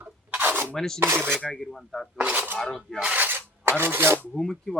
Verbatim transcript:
ಮನುಷ್ಯನಿಗೆ ಬೇಕಾಗಿರುವಂತಹದ್ದು ಆರೋಗ್ಯ. ಆರೋಗ್ಯ ಬಹುಮುಖ್ಯವಾದ